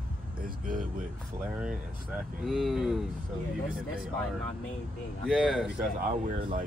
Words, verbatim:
It's good with flaring and stacking. Mm. So yeah, even that's, if that's they like are, my main thing. I yeah, because I wear like